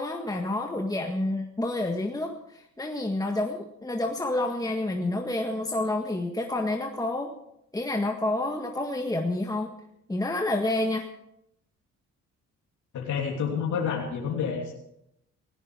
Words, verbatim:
và nó thuộc dạng bơi ở dưới nước. Nó nhìn nó giống nó giống sâu lông nha, nhưng mà nhìn nó ghê hơn sâu lông. Thì cái con đấy nó có ý là nó có nó có nguy hiểm gì không? Thì nó rất là ghê nha. Ok thì tôi cũng không có rảnh gì vấn đề